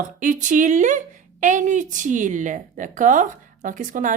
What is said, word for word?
Utile, inutile. D'accord? Alors, qu'est-ce qu'on a